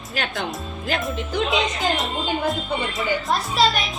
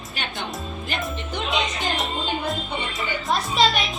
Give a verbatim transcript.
લેતા હું લે બુટી તું ટેસ્ટ કર બુટી વધુ ખબર પડે મસ્ત બેન